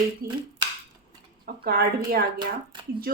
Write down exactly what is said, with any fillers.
थी और कार्ड भी आ गया कि जो